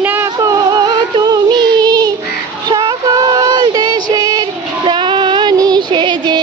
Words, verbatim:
নাকো তুমি সকল দেশের রানী সেজে।